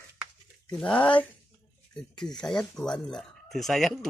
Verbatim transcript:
คือไรคือสายันกวนแหละถือสายัน